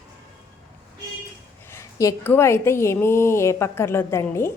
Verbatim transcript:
ఎక్కువ అయితే ఏమీ ఏ పక్కర్లొద్దండి.